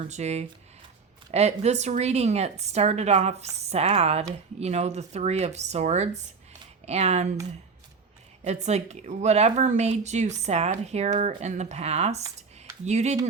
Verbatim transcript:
energy. At this reading, it started off sad, you know, the Three of Swords. And it's like whatever made you sad here in the past, you didn't